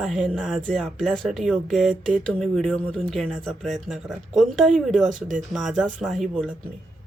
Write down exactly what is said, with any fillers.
आहे ना, जे आपल्यासाठी योग्य आहे ते तुम्ही व्हिडिओमधून घेण्याचा प्रयत्न करा. कोणताही व्हिडिओ असू देत, माझाच नाही बोलत मी.